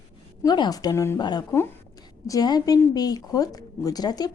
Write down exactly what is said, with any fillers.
Good afternoon બાળકો. જયાબેન બી ખોત ગુજરાતી